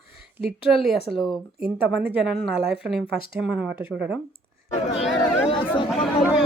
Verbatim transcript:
Literally అసలు ఇంతమంది జనాన్ని నా లైఫ్లో నేను ఫస్ట్ టైం అనమాట చూడడం.